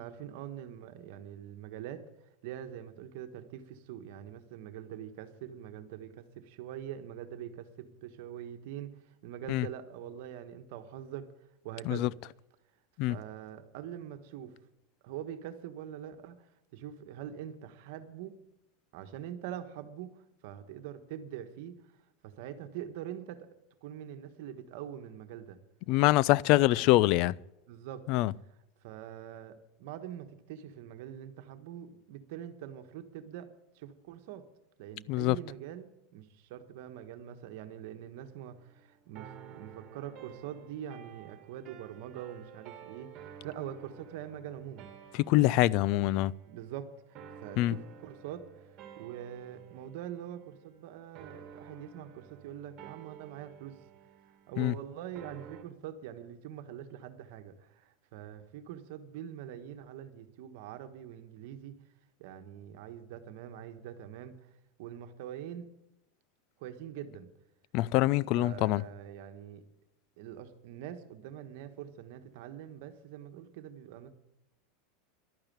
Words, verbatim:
عارفين اه ان الم... يعني المجالات ليها زي ما تقول كده ترتيب في السوق، يعني مثلا المجال ده بيكسب، المجال ده بيكسب شوية، المجال ده بيكسب شويتين، المجال ده امم لأ والله يعني انت وحظك وهكذا. بالظبط. امم فقبل ما تشوف هو بيكسب ولا لأ، تشوف هل انت حابه، عشان انت لو حابه فهتقدر تبدع فيه، فساعتها تقدر انت ت- تكون من الناس اللي بتقوم المجال ده. بمعنى صح تشغل الشغل يعني. بالظبط. اه. فبعد ما تكتشف المجال اللي انت حابه، بالتالي انت المفروض تبدأ تشوف الكورسات، لان اي بالظبط. مجال مش شرط بقى مجال مثلا، يعني لان الناس ما مف- مفكرة الكورسات دي يعني اكواد وبرمجة ومش عارف ايه. لا، هو الكورسات في اي مجال عموما. في كل حاجة عموما. اه. بالظبط. فتشوف امم الكورسات، وموضوع اللي هو كورسات بقى، واحد يسمع كورسات يقول لك يا عم انا معايا فلوس. هو امم والله يعني في كورسات، يعني اليوتيوب ما خلاش لحد حاجة. ففي كورسات بالملايين على اليوتيوب، عربي وانجليزي، يعني عايز ده تمام، عايز ده تمام، والمحتويين كويسين جدا. محترمين ف كلهم طبعا. يعني الأش- الناس قدامها ان هي فرصة انها تتعلم، بس زي ما تقول كده بيبقى